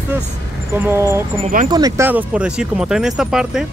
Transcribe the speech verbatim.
Estos, como, como van conectados, por decir, como traen esta parte,